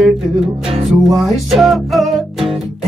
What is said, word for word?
do, so I should